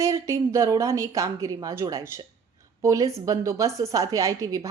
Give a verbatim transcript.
તેર ટીમ દરોડાની કામગીરીમાં જોડાઈ છે. પોલીસ બંદોબસ્ત સાથે આઈટી વિભાગ